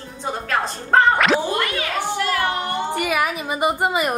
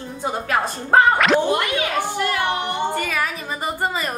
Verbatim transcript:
行者的表情包。我也是哦。既然你们都这么有